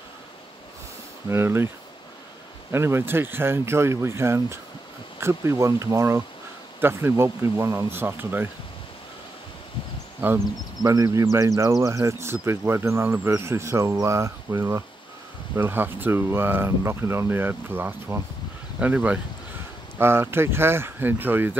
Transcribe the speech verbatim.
early. Anyway, take care, enjoy your weekend. Could be one tomorrow, definitely won't be one on Saturday. Um, many of you may know uh, it's a big wedding anniversary, so uh, we'll uh, we'll have to uh, knock it on the head for that one. Anyway, uh, take care, enjoy your day.